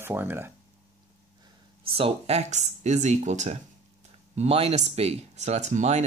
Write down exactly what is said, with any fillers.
formula. So x is equal to minus b, so that's minus